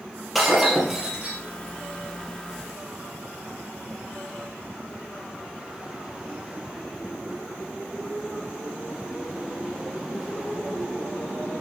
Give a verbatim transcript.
(no speech)